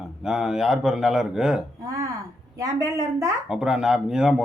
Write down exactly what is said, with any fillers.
நான் யார் பேர் நிலம் இருக்கு? என் பேர்ல இருந்தா அப்புறம் நான் நீ தான்